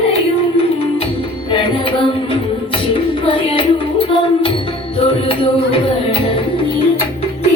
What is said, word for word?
Pranavam ചിന്മയരൂപം തൊഴുതോ